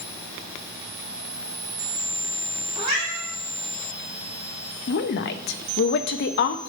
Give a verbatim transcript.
One night, we went to the opera.